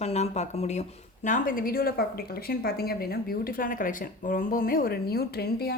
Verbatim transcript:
பண்ணாமல் பார்க்க முடியும். நாம் இந்த வீடியோவில் பார்க்கக்கூடிய கலெக்ஷன் பார்த்திங்க அப்படின்னா பியூட்டிஃபுல்லான கலெக்ஷன், ரொம்பவுமே ஒரு நியூ ட்ரெண்டியான